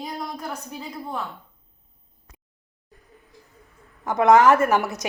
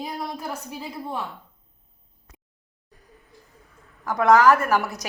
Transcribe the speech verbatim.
ഇനി നമുക്ക് റെസിപ്പിയിലേക്ക് പോവാം. അപ്പോൾ ആദ്യം നമുക്ക്